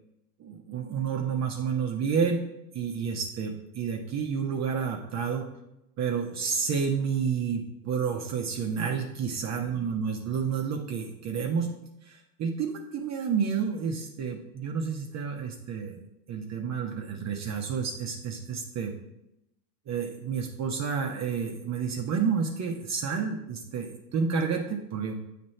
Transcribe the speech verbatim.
un, un horno más o menos bien y, y, este, y de aquí y un lugar adaptado, pero semiprofesional quizá, no, no, no es, lo, no es lo que queremos. El tema que me da miedo, este, yo no sé si está, este, el tema del re- el rechazo es, es, es, este, eh, mi esposa eh, me dice, bueno, es que sal, este, tú encárgate, porque